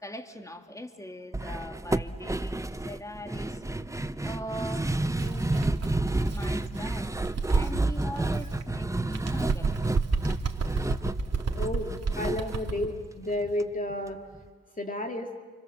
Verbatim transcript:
collection of essays uh, by James Ferraris or Miles Band, and he always makes me forget. Oh, I love David Sedaris.